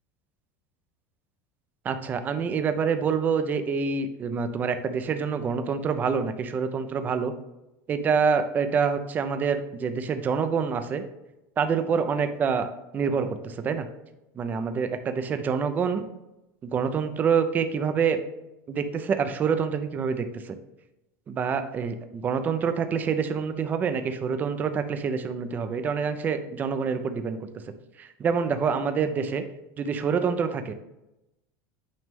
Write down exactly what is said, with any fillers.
আচ্ছা, আমি এই ব্যাপারে বলবো যে এই উম, তোমার একটা দেশের জন্য গণতন্ত্র ভালো নাকি স্বৈরতন্ত্র ভালো, এটা এটা হচ্ছে আমাদের যে দেশের জনগণ আছে তাদের উপর অনেকটা নির্ভর করতেছে, তাই না? মানে আমাদের একটা দেশের জনগণ গণতন্ত্রকে কিভাবে দেখতেছে আর স্বৈরতন্ত্রকে কিভাবে দেখতেছে, বা এই গণতন্ত্র থাকলে সেই দেশের উন্নতি হবে নাকি স্বৈরতন্ত্র থাকলে সেই দেশের উন্নতি হবে, এটা অনেকাংশে জনগণের উপর ডিপেন্ড করতেছে। যেমন দেখো, আমাদের দেশে যদি স্বৈরতন্ত্র থাকে,